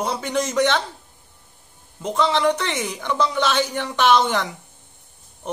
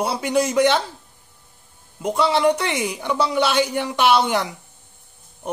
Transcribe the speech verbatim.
Mukhang Pinoy ba yan? Mukhang ano to eh. Ano bang lahi niyang tao yan?